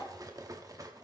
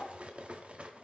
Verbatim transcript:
(no speech)